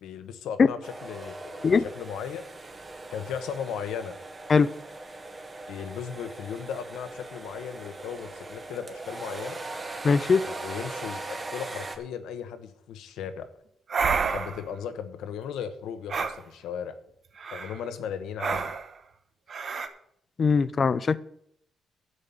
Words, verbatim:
بيلبسوا أقنعة بشكل إيه؟ بشكل معين. كان في عصابة معينة حلو. بيلبسوا في اليوم ده أقنعة بشكل معين ويركبوا موتوسيكلات كده بأشكال معينة ماشي. ويمشوا يقتلوا حرفيا أي حد يشوفوه في الشارع. كانت بتبقى نظام كانوا بيعملوا زي حروب يا اسطى في الشوارع رغم إن هم ناس مدنيين عادي. امم فاهم شك